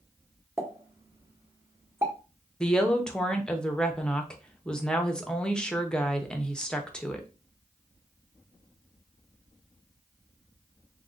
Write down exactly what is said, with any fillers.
The yellow torrent of the Rappahannock was now his only sure guide, and he stuck to it.